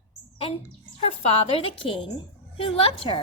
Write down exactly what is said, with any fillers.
and her father the king, who loved her.